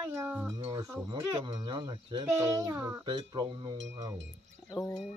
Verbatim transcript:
nhiều số một trăm một nhau là chế tàu tây pro nu hầu